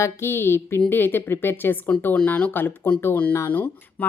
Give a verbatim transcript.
కి పిండి అయితే ప్రిపేర్ చేసుకుంటూ ఉన్నాను, కలుపుకుంటూ ఉన్నాను.